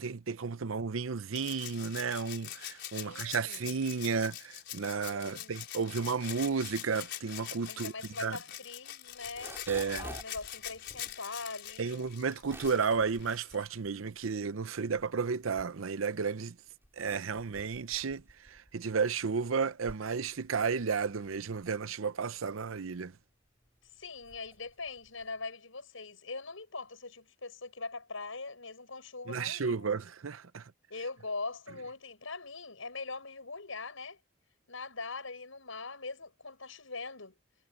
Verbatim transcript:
tem, tem como tomar um vinhozinho, né? Um, uma cachaçinha, na, tem, ouvir uma música, tem uma cultura. Começa a botar frio, né? É, um negocinho pra esquentar tem um ali. movimento cultural aí mais forte mesmo que no frio dá pra aproveitar. Na Ilha Grande é realmente, se tiver chuva, é mais ficar ilhado mesmo, vendo a chuva passar na ilha. Sim, aí depende, né, da vibe de vocês. Eu não me importo, eu sou o tipo de pessoa que vai pra praia, mesmo com chuva, Na não chuva. ligo. Eu gosto muito, e pra mim é melhor mergulhar, né? Nadar aí no mar, mesmo quando tá chovendo.